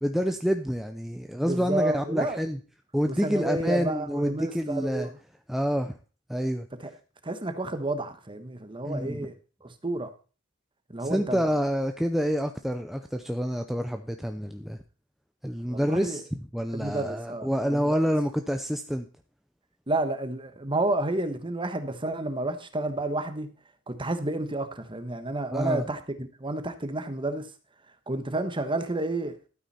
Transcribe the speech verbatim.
بتدرس لابنه يعني غصب عنك بالظبط، هيعاملك لا، حلو ومديك وثانويه بقى الامان ومديك ال ومستر. اه ايوه. بتح- بتحس انك واخد وضعك، فاهمني؟ فاللي هو مم. ايه، اسطوره. اللي بس هو انت انت. كده ايه اكتر اكتر شغلانه يعتبر حبيتها من ال- والله المدرس المدرس، ولا اه ولا ولا لما المدرس. كنت اسيستنت؟ لا لا، ال- ما هو هي الاتنين واحد، بس انا لما رحت اشتغل بقى لوحدي كنت حاسس بقيمتي اكتر، فاهمني؟ يعني انا وانا اه تحت جن- وانا تحت جناح المدرس كنت فاهم شغال كده ايه،